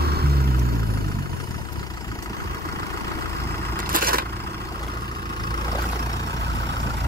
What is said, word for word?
(no speech)